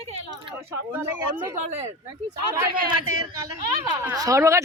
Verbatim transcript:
সর্বঘাট